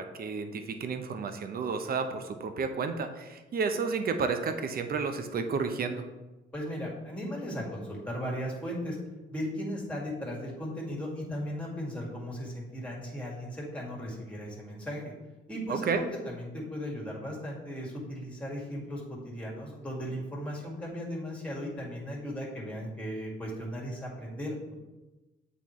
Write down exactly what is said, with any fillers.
que identifiquen información dudosa por su propia cuenta, y eso sin que parezca que siempre los estoy corrigiendo. Pues mira, anímales a consultar varias fuentes, ver quién está detrás del contenido y también a pensar cómo se sentirán si alguien cercano recibiera ese mensaje. Y pues Ok, algo que también te puede ayudar bastante es utilizar ejemplos cotidianos donde la información cambia demasiado y también ayuda a que vean que cuestionar es aprender.